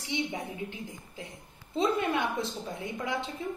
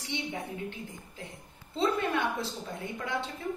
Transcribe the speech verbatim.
इसकी वैलिडिटी देखते हैं। पूर्व में मैं आपको इसको पहले ही पढ़ा चुकी हूँ,